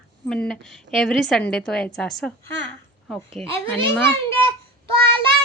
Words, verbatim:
म्हणजे every Sunday तो यायचा असं? हां. ओके. आणि मग